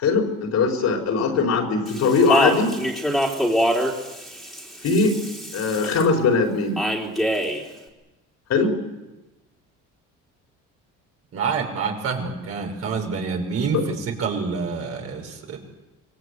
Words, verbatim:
حلو، انت بس القطر معدي في طريقه عادي. Mom, can you turn off the water? في آه خمس بني ادمين. I'm gay. حلو. معاك معاك فاهمك، يعني خمس بني ادمين في السكه